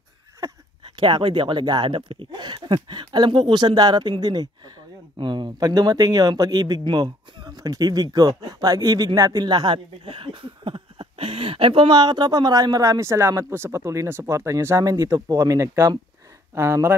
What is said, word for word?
Kaya ako hindi ako naghahanap eh. Alam ko kusan darating din eh. Totoo yun. Uh, pag dumating yun, pag-ibig mo. Pag-ibig ko. Pag-ibig natin lahat. Ayun po mga katropa, maraming maraming salamat po sa patuloy na suporta nyo sa amin. Dito po kami nag-camp. Uh, maraming